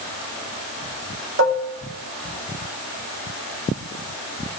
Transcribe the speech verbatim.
(no speech)